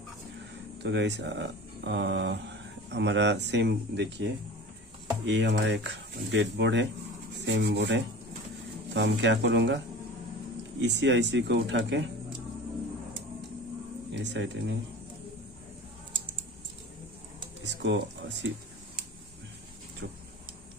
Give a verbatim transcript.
तो गाइस हमारा सेम देखिए, ये हमारा एक डेड बोर्ड है, सेम बोर्ड है। तो हम क्या करूँगा, इसी आईसी को उठा के ये साइड नहीं, इसको